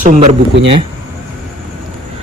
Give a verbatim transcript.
sumber bukunya.